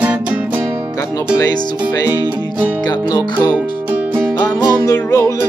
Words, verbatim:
Got no place to fade, got no coat. I'm on the rolling